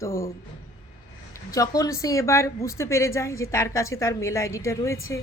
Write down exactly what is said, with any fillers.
তো যখন সে এবার বুঝতে পেরে যায় যে তার কাছে তার মেল আইডিটা রয়েছে,